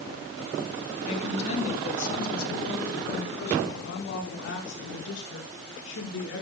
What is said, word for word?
And contended that some institutions and manual acts of the district should be